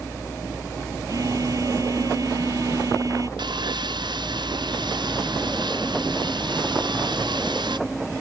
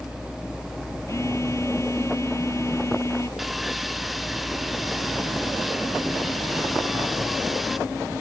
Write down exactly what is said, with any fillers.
(no speech)